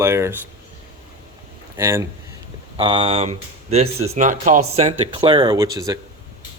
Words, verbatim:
layers. And um, this is not called Santa Clara, which is a